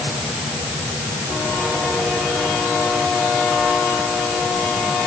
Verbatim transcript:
(no speech)